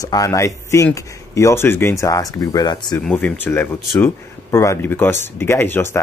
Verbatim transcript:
and I think he also is going to ask Big Brother to move him to level two, probably because the guy is just